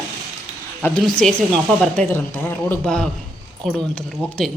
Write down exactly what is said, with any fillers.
ಅದನ್ನು ಸೇರಿಸಿ ನಮ್ಮ ಅಪ್ಪ ಬರ್ತಾಯಿದ್ದಾರಂತೆ ರೋಡಿಗೆ ಬಾ ಕೊಡು ಅಂತಂದ್ರು ಹೋಗ್ತಾಯಿದ್ದೀನಿ